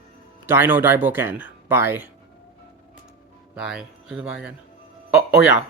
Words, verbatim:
Dino Die Book N. Bye. Bye. Where's the bye again? Oh, oh yeah.